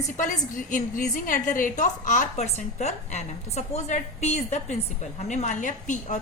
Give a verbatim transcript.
principal is increasing at the rate of r percent per annum. तो suppose that p is the principal, हमने मान लिया p और